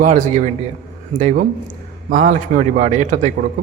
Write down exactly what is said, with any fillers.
வழிபாடு செய்ய வேண்டிய தெய்வம் மகாலட்சுமி வழிபாடு ஏற்றத்தை கொடுக்கும்.